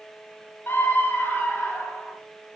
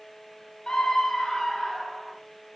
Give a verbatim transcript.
(no speech)